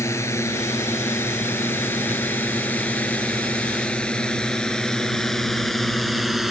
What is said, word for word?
(no speech)